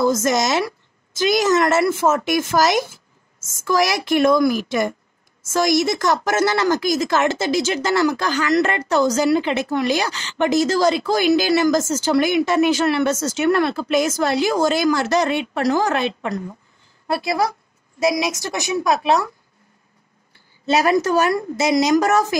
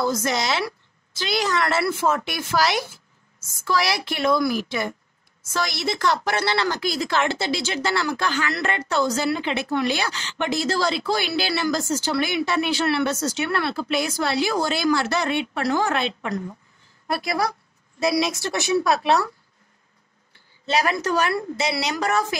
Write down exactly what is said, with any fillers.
thousand three hundred forty-five square kilometer. So இதுக்கு அப்புறம் தான் நமக்கு இதுக்கு அடுத்த டிஜிட் தான் நமக்கு ஹண்ட்ரட் தௌசண்ட் கிடைக்கும் இல்லையா. பட் இது வரைக்கும் Indian number சிஸ்டம்லயும் international number system நமக்கு பிளேஸ் வேல்யூ ஒரே மாதிரி தான் ரீட் பண்ணுவோம், ரைட் பண்ணுவோம். ஓகேவா? தென் நெக்ஸ்ட் கொஸ்டின் பார்க்கலாம். eleventh one, the number of